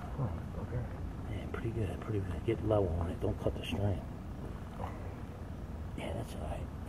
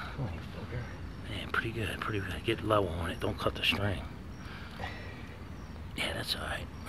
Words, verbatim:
Man, pretty good, pretty good. Get low on it. Don't cut the string. Yeah, that's all right.